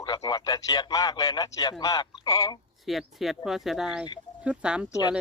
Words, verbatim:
กับหมดแต่เฉียดมากเลยนะเฉียดมากเฉียดเฉียดพอเสียดายชุดสามตัวเลย